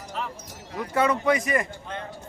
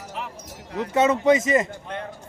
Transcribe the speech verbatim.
दूध काढून पैसे